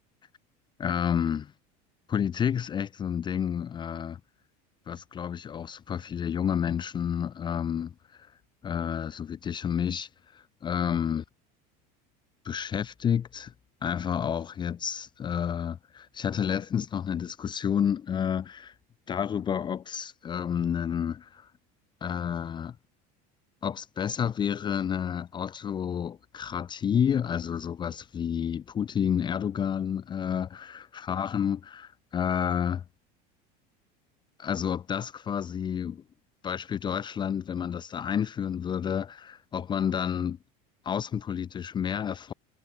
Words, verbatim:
Ähm, Politik ist echt so ein Ding, äh, was, glaube ich, auch super viele junge Menschen, ähm, äh, so wie dich und mich, ähm, beschäftigt. Einfach auch jetzt, äh, ich hatte letztens noch eine Diskussion, äh, darüber, ob es ähm, einen, äh, ob es besser wäre, eine Autokratie, also sowas wie Putin, Erdogan, äh, fahren, äh, also ob das quasi, Beispiel Deutschland, wenn man das da einführen würde, ob man dann außenpolitisch mehr Erfolg